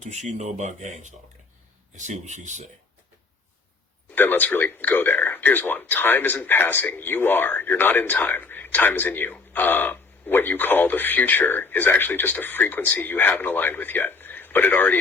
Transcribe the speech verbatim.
do she know about gang stalking? And see what she say. Then let's really go there. Here's one. Time isn't passing. You are. You're not in time. Time is in you. Uh, what you call the future is actually just a frequency you haven't aligned with yet. But it already